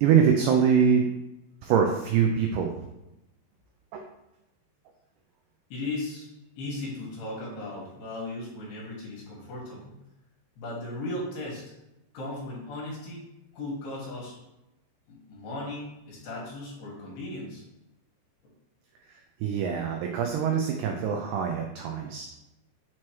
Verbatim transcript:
even if it's only for a few people. It is easy to talk about values when everything is comfortable, but the real test comes when honesty could cost us money, status, or convenience. Yeah, the cost of honesty can feel high at times.